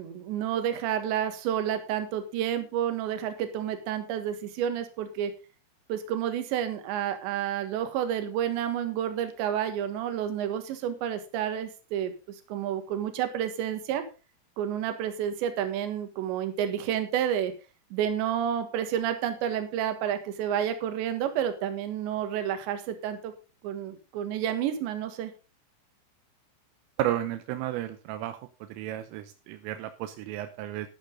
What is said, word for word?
no dejarla sola tanto tiempo, no dejar que tome tantas decisiones, porque, pues, como dicen: "A al ojo del buen amo engorda el caballo", ¿no? Los negocios son para estar, este, pues, como con mucha presencia, con una presencia también como inteligente de de no presionar tanto a la empleada para que se vaya corriendo, pero también no relajarse tanto con con ella misma, no sé. Claro, en el tema del trabajo podrías, este, ver la posibilidad tal vez